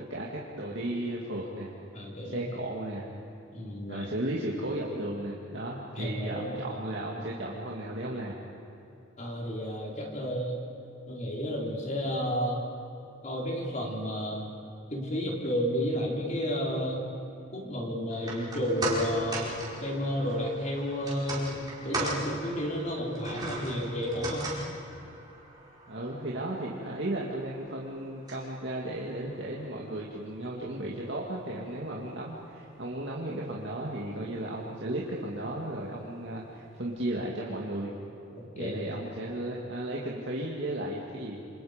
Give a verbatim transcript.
cả các đội đi phượt nè, xe cộ nè, rồi xử lý sự cố dọc đường nè. Đó thì giờ ông chọn là ông sẽ chọn cái phần nào để ông làm? Ờ, thì ờ, chắc ờ, tôi nghĩ là mình sẽ ờ, coi mấy cái phần mà kinh phí dọc đường đi, với lại mấy cái ờ, phút mà mình ờ, dự trù ờ, đem ờ, đồ đạc theo ờ, để cho cái chuyến đi nó nó ổn thỏa hơn thì vậy ổn không? Ừ thì đó thì à, ý là tôi đang phân công ra để để để mọi người chuẩn nhau chuẩn bị cho tốt á. Thì ông nếu mà ông muốn nắm ông muốn nắm những cái phần đó thì coi như là ông sẽ lead cái phần đó, rồi ông à, phân chia lại cho mọi người. Ok. Vậy thì ông sẽ lấy, à, lấy kinh phí với lại cái gì?